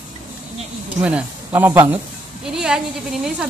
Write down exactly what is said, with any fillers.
Gimana? Lama banget? Ini ya nyicipin ini sampai